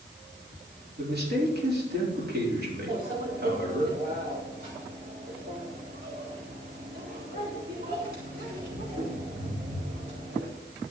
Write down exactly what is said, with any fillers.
The mistake his deprecators make, however,